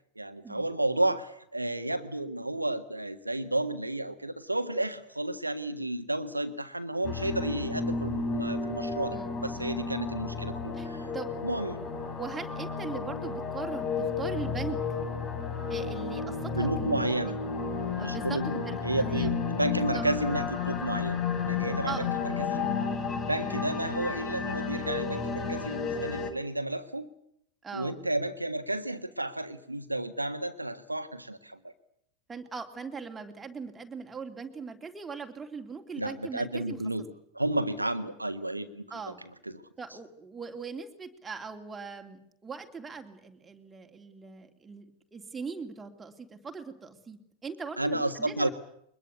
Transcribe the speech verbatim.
يعني هو إمم. الموضوع آآ يبدو إن هو آآ زي ضامن ليّا أو كده، بس هو في الآخر خالص يعني الdownside بتاعها إن هو مش هيقدر يعيد هدفه آآ في المشروع، إمم. بس هي دي كانت المشكلة. طب وهل أنت اللي برضه بتقرر تختار البنك آآ اللي يقسّط لك ال معيّن. ال آه بالضبط كنت ل هي ما هي بنك بالضبط. مركزي في بنك معيّن، يعني هي آه. بنك بنك أنا باقول أنا البنك المركزي بالنسبة لي ده باخده، آه. وأنت يا بنك يا مركزي هتدفع فرق الفلوس ده، والدعم ده أنت اللي هتدفعه إحنا مش هندفعه لك. فأنت آه، فأنت لمّا بتقدّم، بتقدّم الأول البنك المركزي والّا بتروح للبنوك اللي لأ، البنك باقدّم المركزي مخصص لك؟ للبنوك، هم بيتعاملوا أيوه، هي بتيجي من البنك آه. المركزي ط و وخلاص. و ونسبة أ أو آمم وقت بقى ال ال ال ال ال السنين بتوع التقسيط فترة التقسيط، أنت برضه اللي أنا بتحددها؟ قسّطها